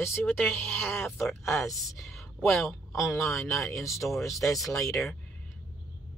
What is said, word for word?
Let's see what they have for us. Well, online, not in stores. That's later.